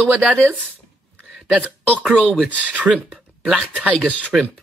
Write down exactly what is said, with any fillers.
know what that is? That's okra with shrimp, black tiger shrimp.